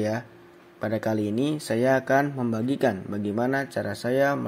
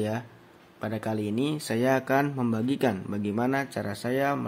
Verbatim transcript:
Ya, pada kali ini saya akan membagikan bagaimana cara saya